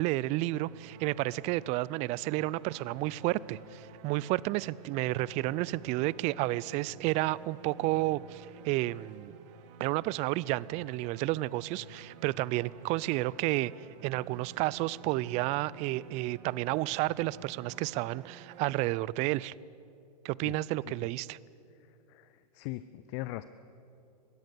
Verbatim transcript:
leer el libro y me parece que de todas maneras él era una persona muy fuerte, muy fuerte me, senti- me refiero en el sentido de que a veces era un poco, eh, era una persona brillante en el nivel de los negocios, pero también considero que en algunos casos podía eh, eh, también abusar de las personas que estaban alrededor de él. ¿Qué opinas de lo que leíste? Sí, tienes razón.